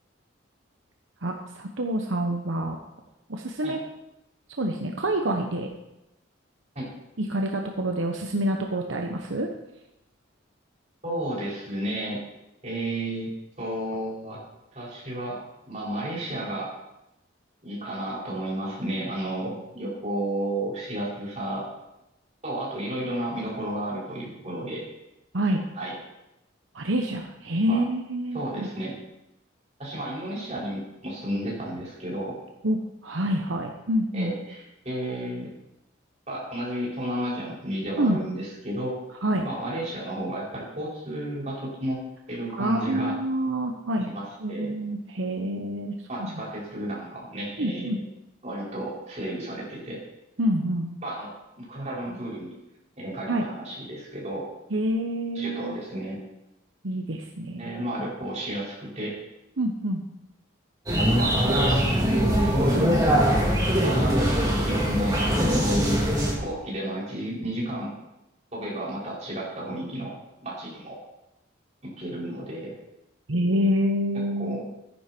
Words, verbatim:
あ、佐藤さんは、おすすめ、はい。そうですね、海外ではい。行かれたところでおすすめなところってあります？そうですね。えーっと、私は、まあ、マレーシアがいいかなと思いますね。あの、旅行しやすさと、あといろいろな見どころがあるというところで、はい。はい。マレーシア。まあ、へえ。そうですね。私はインドネシアにも住んでたんですけど、お、はいはい。うんええーまあ、同じ東南アジアの国でうん。うん。はあるんですけど、はい。まあ、マレーシアの方がやっぱり交通が整っている感じがああ、はい。しまして、うん、へえ、そまあ、地下うなんだ。鉄なんかもね、えうんうん。ー割と整備されてて、うんうん。まあ、あの、体のプールに、えー限っはい。た話ですけど、へ首都え、ですね。いいですね。で、まあ、旅行しやすくて、うんうん。飛行機でまあいち、にじかん飛べばまた違った雰囲気の街にも行けるので、へ結構、え。